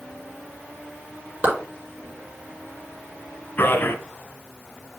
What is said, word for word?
Roger.